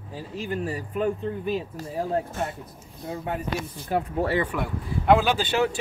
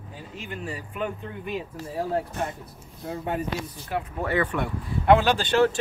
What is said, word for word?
and even the flow-through vents in the L X package, so everybody's getting some comfortable airflow. I would love to show it to